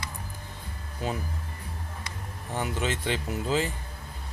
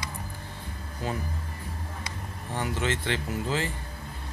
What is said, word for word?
un Android trei punct doi